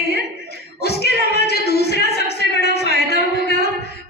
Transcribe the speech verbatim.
उसके अलावा जो दूसरा सबसे बड़ा फायदा होगा